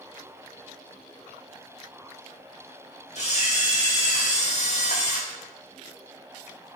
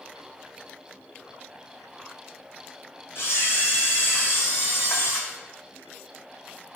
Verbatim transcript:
(no speech)